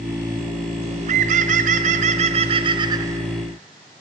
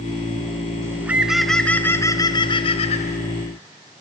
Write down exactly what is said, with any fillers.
(no speech)